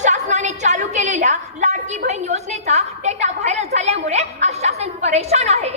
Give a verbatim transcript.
शासनाने चालू केलेल्या लाडकी बहीण योजनेचा डेटा व्हायरल झाल्यामुळे आज शासन परेशान आहे.